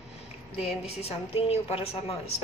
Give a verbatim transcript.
Then, this is something new para sa mga